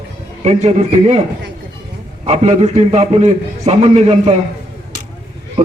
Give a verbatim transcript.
त्यांच्या दृष्टीने आपल्या दृष्टीने तर आपण सामान्य जनता